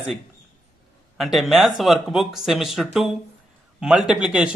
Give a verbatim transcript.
basic అంటే maths work book semester two multiplication